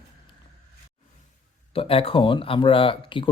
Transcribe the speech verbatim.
তো এখন আমরা কি